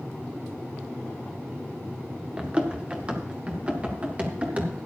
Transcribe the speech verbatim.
(no speech)